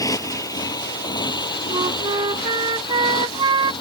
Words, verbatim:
(no speech)